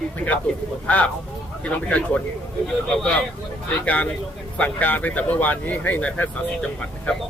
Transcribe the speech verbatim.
ในการตรวจสุขภาพที่น้องประชาชนเราก็ในการสั่งการตั้งแต่เมื่อวานนี้ให้นายแพทย์สาธารณสุขจังหวัดนะครับ